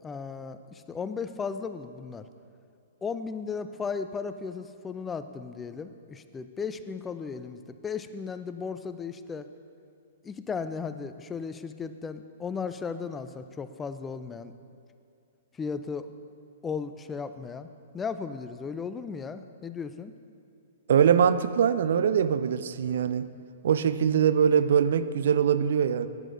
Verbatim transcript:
Aa, işte on beş fazla bul bunlar. on bin lira pay- para piyasası fonuna attım diyelim. İşte beş bin kalıyor elimizde. beş binden de borsada işte iki tane hadi şöyle şirketten onarşardan alsak çok fazla olmayan fiyatı ol şey yapmayan. Ne yapabiliriz? Öyle olur mu ya? Ne diyorsun? Öyle mantıklı, aynen öyle de yapabilirsin yani. O şekilde de böyle bölmek güzel olabiliyor yani.